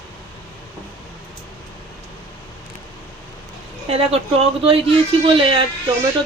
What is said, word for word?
দেখো টক দই দিয়েছি বলে আর টমেটো